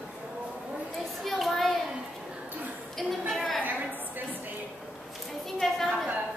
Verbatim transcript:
I see a lion in the mirror. I went to Space State. I think I found it.